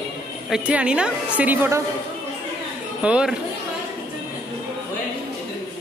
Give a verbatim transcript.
ਇੱਥੇ ਆਣੀ ਨਾ ਸਿਰੀ ਫੋਟੋ ਹੋਰ